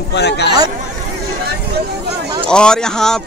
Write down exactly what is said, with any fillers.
और यहाँ